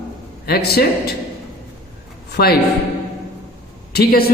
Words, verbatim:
Accept five. ठीक है।